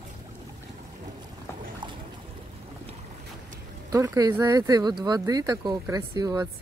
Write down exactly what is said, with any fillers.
Только из-за этой вот воды такого красивого цвета.